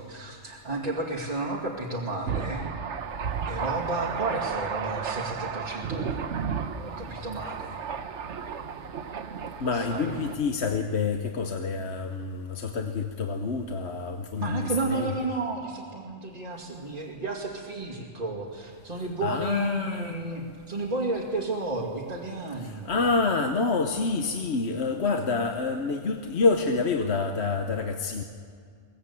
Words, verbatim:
Anche perché se non ho capito male, è roba, può essere roba del sessanta per cento, ho capito male. Ma il B B T sarebbe che cosa? Le, um, una sorta di criptovaluta? Un fondo Ma anche no, no, no, no, no, sto parlando di asset, di, di asset fisico, sono i buoni, ah. sono i buoni del tesoro italiani. Ah, no, sì, sì, uh, guarda, uh, negli io ce li avevo da, da, da ragazzino.